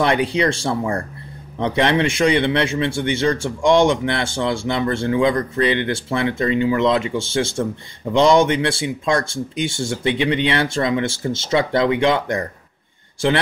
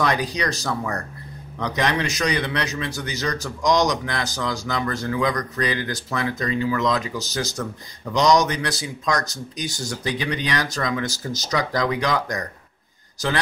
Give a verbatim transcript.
side of here somewhere. Okay, I'm going to show you the measurements of these Earths of all of NASA's numbers and whoever created this planetary numerological system. Of all the missing parts and pieces, if they give me the answer, I'm going to construct how we got there.